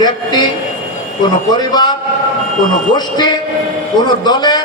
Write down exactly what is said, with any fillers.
ব্যক্তি, কোন পরিবার, কোন গোষ্ঠী, কোন দলের